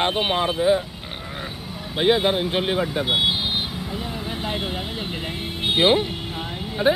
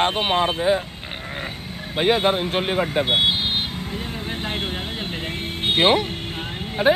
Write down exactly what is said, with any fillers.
तो मार दे भैया इधर इंचोली गड्ढे पे। लाइट हो जाएगा जल्दी जाएंगे। क्यों?